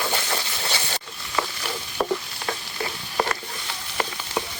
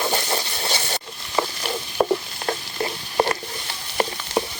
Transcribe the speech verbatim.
(no speech)